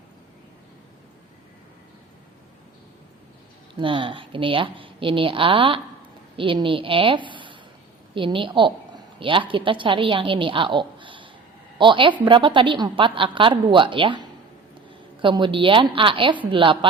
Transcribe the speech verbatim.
Nah, gini ya. Ini A, ini F, ini O. Ya, kita cari yang ini A O. O F berapa tadi? empat akar dua ya. Kemudian A F delapan